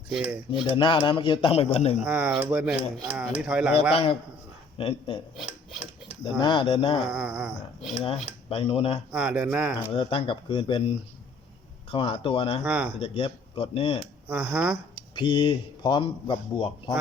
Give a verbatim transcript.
โอเคนี่เดินหน้านะเมื่อกี้ตั้งไปเบอร์หนึ่งอ่าเบอร์หนึ่งอ่านี่ถอยหลังแล้วตั้งเดินหน้าเดินหน้าอ่าอ่านี่นะไปนู้นนะอ่าเดินหน้าเราจะตั้งกลับคืนเป็นเข้าหาตัวนะจะเย็บกดนี่อ่าฮะ P พร้อมกับบวกพร้อม